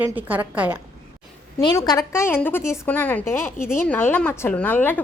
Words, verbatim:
ఏంటి కరక్కాయ. నేను కరక్కాయ ఎందుకు తీసుకున్నానంటే ఇది నల్ల మచ్చలు, నల్లటి